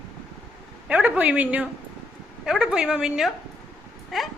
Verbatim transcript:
എവിടെ പോയി മിന്നു? എവിടെ പോയി മിന്നു? ഏ